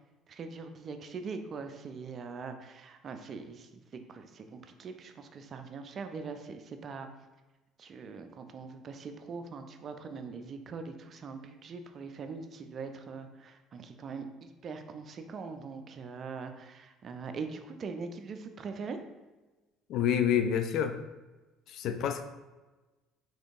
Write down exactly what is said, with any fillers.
très dur d'y accéder, quoi. C'est euh, c'est c'est c'est compliqué, puis je pense que ça revient cher déjà. C'est c'est pas tu, quand on veut passer pro, enfin tu vois, après même les écoles et tout, c'est un budget pour les familles qui doit être euh, enfin, qui est quand même hyper conséquent. Donc euh, euh, et du coup, tu as une équipe de foot préférée? Oui, oui, bien sûr. Je sais pas ce